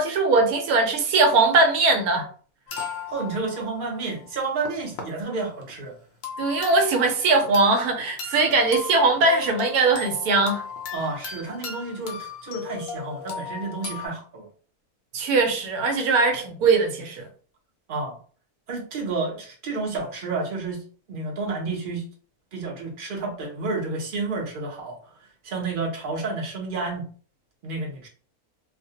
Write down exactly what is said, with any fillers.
其实我挺喜欢吃蟹黄拌面的。哦，你吃过蟹黄拌面？蟹黄拌面也特别好吃。对，因为我喜欢蟹黄，所以感觉蟹黄拌什么应该都很香。啊，是它那个东西就是就是太香了，它本身这东西太好了。确实，而且这玩意儿挺贵的，其实。啊，而且这个这种小吃啊，确实那个东南地区比较这个吃它本味儿这个鲜味儿吃的好，像那个潮汕的生腌，那个你